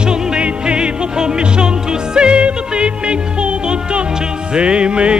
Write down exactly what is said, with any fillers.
They may call the Duchess. They may